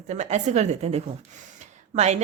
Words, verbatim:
तो मैं ऐसे कर देते हैं, देखो माइनस